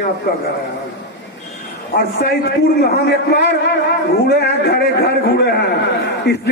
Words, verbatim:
आपका घर है और सईदपुर में हम एक बार घूरे हैं, घरे घर घूरे हैं।